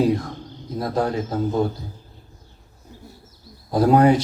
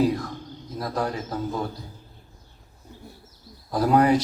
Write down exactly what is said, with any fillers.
і надалі там бути. Але маючи